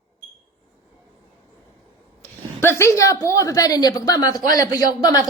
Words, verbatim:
ပစင်းညာပေါ်ပပနေနေပကပမာတကွာလေပယောပမာ